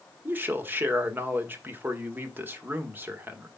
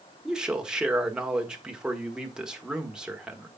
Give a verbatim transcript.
You shall share our knowledge before you leave this room, Sir Henry.